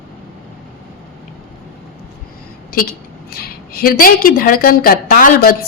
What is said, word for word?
ठीक है। हृदय की धड़कन का तालबद्ध